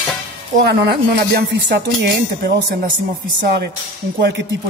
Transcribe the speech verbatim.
Ora non, non abbiamo fissato niente, però se andassimo a fissare un qualche tipo